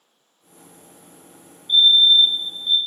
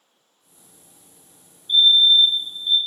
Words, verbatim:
(no speech)